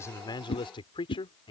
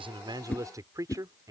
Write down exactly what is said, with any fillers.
He's an evangelistic preacher